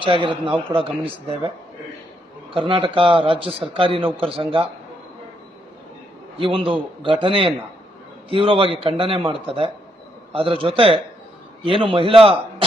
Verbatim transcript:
ಹೆಚ್ಚಾಗಿರೋದು ನಾವು ಕೂಡ ಗಮನಿಸಿದ್ದೇವೆ. ಕರ್ನಾಟಕ ರಾಜ್ಯ ಸರ್ಕಾರಿ ನೌಕರ ಸಂಘ ಈ ಒಂದು ಘಟನೆಯನ್ನು ತೀವ್ರವಾಗಿ ಖಂಡನೆ ಮಾಡುತ್ತದೆ. ಅದರ ಜೊತೆ ಏನು ಮಹಿಳಾ